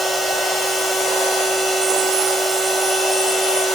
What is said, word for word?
(no speech)